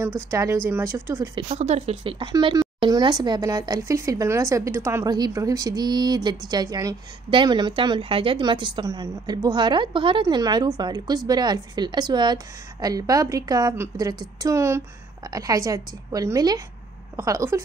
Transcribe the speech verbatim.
ضفت عليه زي ما شفتوا فلفل اخضر فلفل احمر. بالمناسبة يا بنات الفلفل بالمناسبة بيدي طعم رهيب رهيب شديد للدجاج، يعني دايما لما تعملوا الحاجات دي ما تستغنوا عنه. البهارات بهاراتنا المعروفة، الكزبرة، الفلفل الاسود، البابريكا، بودرة الثوم، الحاجات دي والملح وخلاص وفلفل